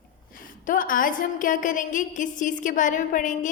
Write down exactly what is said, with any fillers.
तो आज हम क्या करेंगे, किस चीज़ के बारे में पढ़ेंगे?